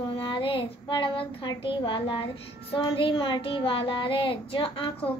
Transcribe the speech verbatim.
सोना रे पर्वत घाटी वाला रे, सौंधी माटी वाला रे, जो आंखों